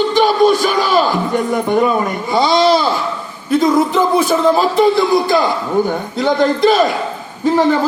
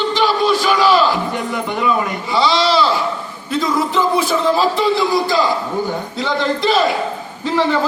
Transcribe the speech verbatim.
ರುದ್ರಭೂಷಣ ಇದೆಲ್ಲ ಬದಲಾವಣೆ. ಹಾ, ಇದು ರುದ್ರಭೂಷಣದ ಮತ್ತೊಂದು ಮುಖ. ಇಲ್ಲದ ಇದ್ರೆ ನಿನ್ನ